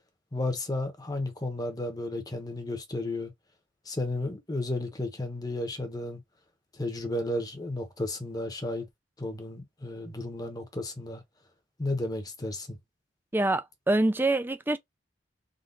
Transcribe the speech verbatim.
Varsa hangi konularda böyle kendini gösteriyor? Senin özellikle kendi yaşadığın tecrübeler noktasında, şahit olduğun e, durumlar noktasında ne demek istersin? Ya öncelikle